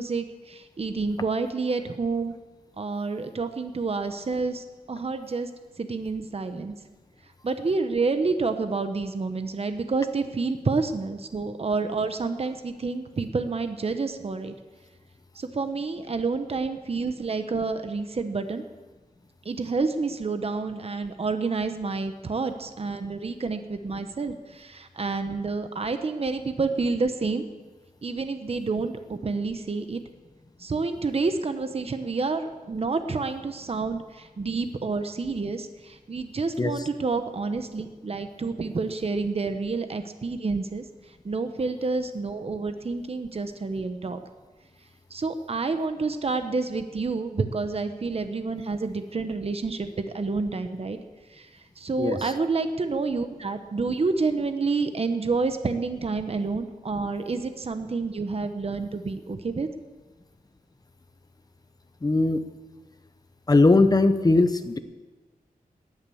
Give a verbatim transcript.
music, eating quietly at home, or talking to ourselves, or just sitting in silence. But we rarely talk about these moments, right? Because they feel personal. So, or or sometimes we think people might judge us for it. So for me, alone time feels like a reset button. It helps me slow down and organize my thoughts and reconnect with myself. And uh, I think many people feel the same, even if they don't openly say it. So, in today's conversation, we are not trying to sound deep or serious. We just want Yes. to talk honestly, like two people sharing their real experiences. No filters, no overthinking, just a real talk. So, I want to start this with you because I feel everyone has a different relationship with alone time, right? So I Yes. would like to know you that do you genuinely enjoy spending time alone, or is it something you have learned to be okay with? Mm, alone time feels